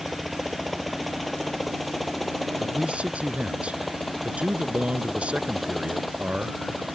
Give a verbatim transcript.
Of these six events, the two that belong to the second period are